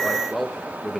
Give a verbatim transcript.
Like, well, we've been